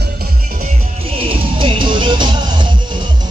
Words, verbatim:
(no speech)